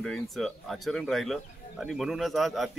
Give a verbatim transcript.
मंडळींचं आचरण राहिलं आणि म्हणूनच आज अति